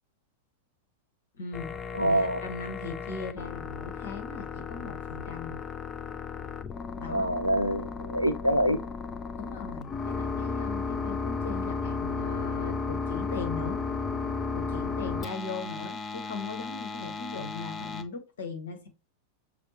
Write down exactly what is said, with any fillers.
Ừm, về trong năm thì chia thành mỗi tháng là chỉ có một phần trăm à, ít ỏi. Đúng rồi, với lại cái, ơ, cái vay vốn trên là bạn, ờ, được chuyển tiền nữa, được chuyển tiền ra vô nữa, chứ không có giống như cái thẻ tín dụng là bạn rút tiền ra x